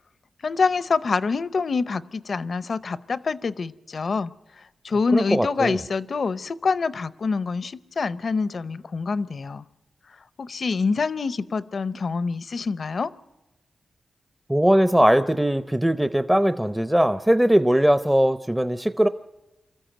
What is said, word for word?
현장에서 바로 행동이 바뀌지 않아서 답답할 때도 있죠. 어, 좋은 그럴 것 같아. 의도가 있어도 습관을 바꾸는 건 쉽지 않다는 점이 공감돼요. 혹시 인상이 깊었던 경험이 있으신가요? 공원에서 아이들이 비둘기에게 빵을 던지자 새들이 몰려서 주변이 시끄러